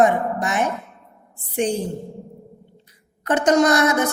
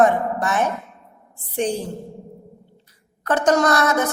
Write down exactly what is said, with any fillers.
by saying. કર્તનમાં